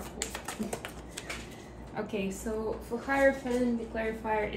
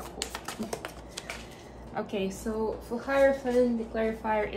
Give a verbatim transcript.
Okay, so for Hierophant, the clarifier